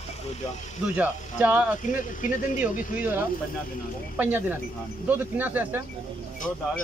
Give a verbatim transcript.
ਦੂਜਾ ਦੂਜਾ ਚਾਰ ਕਿੰਨੇ ਕਿੰਨੇ ਦਿਨ ਦੀ ਹੋਗੀ ਸੂਈ? ਦੁਆਰਾ ਪੰਜਾਂ ਦਿਨਾਂ ਦੀ। ਪੰਜਾਂ ਦਿਨਾਂ ਦੀ। ਦੁੱਧ ਕਿੰਨਾ ਸੀ ਇਸ ਟਾਈਮ? ਦੁੱਧ